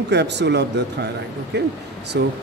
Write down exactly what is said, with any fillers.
capsule of the thyroid. Okay, so